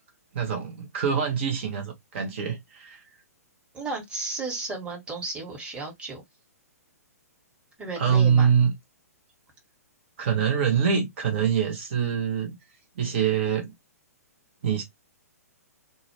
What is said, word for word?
那种科幻剧情那种感觉。那是什么东西我需要救？人类吗？嗯，可能人类，可能也是一些你